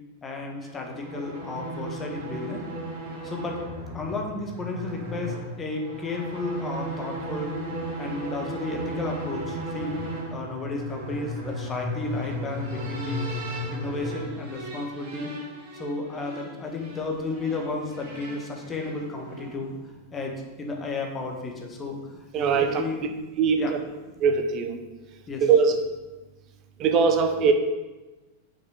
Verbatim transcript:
and strategical uh, foresight in business. So, but unlocking this potential requires a careful, uh, thoughtful, and also the ethical approach. See, uh, nowadays companies that strike the right balance between the innovation and responsibility. So, uh, that I think those will be the ones that gain a sustainable competitive edge in the A I-powered future. So, You know, I completely we, yeah, agree with you yes, because because of